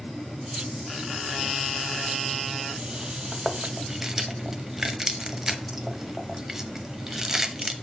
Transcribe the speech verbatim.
(no speech)